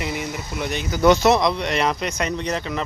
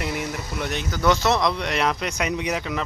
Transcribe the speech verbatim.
नहीं, अंदर फुल हो जाएगी। तो दोस्तों अब यहाँ पे साइन वगैरह करना